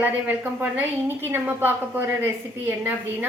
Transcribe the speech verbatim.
எல்லாரையும் வெல்கம் பண்ண. இன்னைக்கு நம்ம பார்க்க போற ரெசிபி என்ன அப்படின்னா